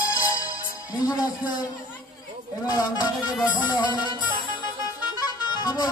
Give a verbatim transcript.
লিঙ্গরাজকে এবার অংশ থেকে বসানো হবে।